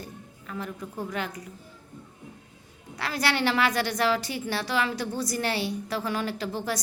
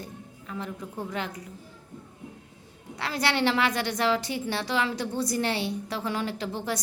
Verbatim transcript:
আমার উপরে খুব রাগলো। আমি জানি না মাজারে যাওয়া ঠিক না, তো আমি তো বুঝি নাই, তখন অনেকটা বোকা